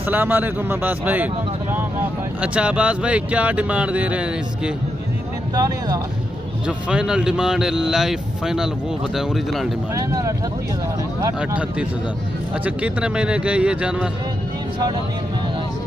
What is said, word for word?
अस्सलाम वालेकुम अब्बास भाई। अच्छा अब्बास भाई क्या डिमांड दे रहे हैं इसके? जो फाइनल डिमांड है लाइफ फाइनल वो बताएं, ओरिजिनल डिमांड अठतीस हजार। अच्छा कितने महीने का ये जानवर?